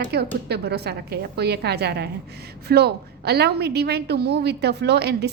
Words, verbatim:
रखे और खुद पे भरोसा रखे। आपको ये कहा जा रहा है। Flow, allow me divine to move with the flow and